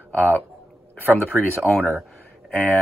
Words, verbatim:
uh, from the previous owner. And